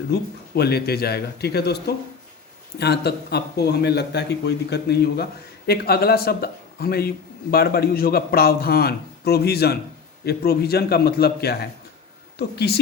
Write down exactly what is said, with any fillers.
रूप वो लेते जाएगा। ठीक है दोस्तों, यहाँ तक आपको हमें लगता है कि कोई दिक्कत नहीं होगा। एक अगला शब्द हमें बार बार यूज होगा, प्रावधान, प्रोविज़न। ये प्रोविज़न का मतलब क्या है? तो किसी